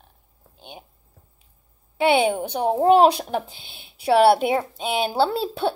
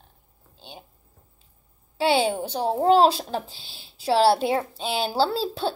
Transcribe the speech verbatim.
Okay, so we're all shut up. Shut up here. And let me put